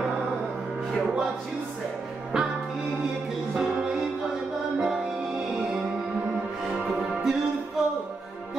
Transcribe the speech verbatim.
Hear what you say. I can't hear cause you ain't talking about nothing. Go beautiful.